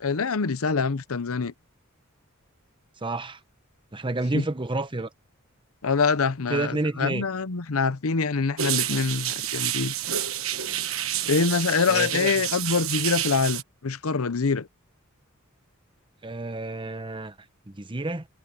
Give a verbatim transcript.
آه، لا يا عم دي سهله يا عم، في تنزانيا. صح. احنا جامدين في الجغرافيا بقى. اه لا ده كده احنا اتنين اتنين. تمام يا عم، احنا عارفين يعني ان احنا الاتنين جامدين. ايه مثلا، ايه آه رأيك، كده ايه اكبر جزيره في العالم؟ مش قاره، جزيره. آه جزيرة.